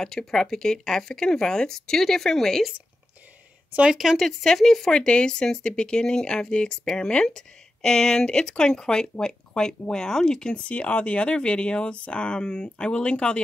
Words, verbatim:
to propagate African violets two different ways. So I've counted seventy-four days since the beginning of the experiment, and it's going quite quite well. You can see all the other videos. Um, I will link all the